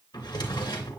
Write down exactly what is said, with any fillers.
(no speech)